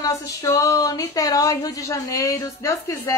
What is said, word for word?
Nosso show, Niterói, Rio de Janeiro, se Deus quiser.